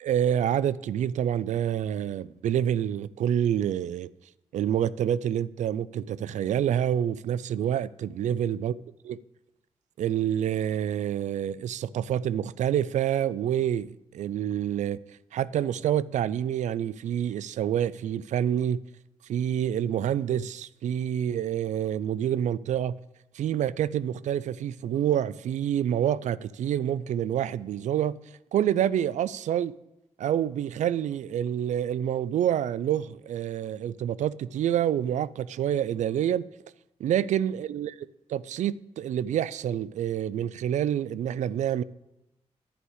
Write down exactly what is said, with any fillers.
آه، عدد كبير طبعا ده، بليفل كل المرتبات اللي انت ممكن تتخيلها، وفي نفس الوقت بليفل برضه إيه، ال- الثقافات المختلفة، وحتى المستوى التعليمي، يعني في السواق، في الفني، في المهندس، في آه، مدير المنطقة، في مكاتب مختلفة، في فروع، في مواقع كتير ممكن الواحد بيزورها. كل ده بيأثر أو بيخلي ال- الموضوع له آه، ارتباطات كتيرة ومعقد شوية إداريا. لكن التبسيط اللي بيحصل آه، من خلال ان احنا بنعمل